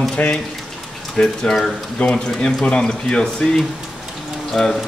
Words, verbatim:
tank that are going to input on the P L C. Uh,